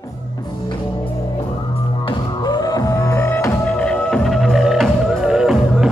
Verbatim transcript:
(no speech)